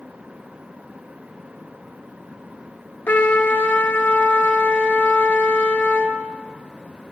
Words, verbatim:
(no speech)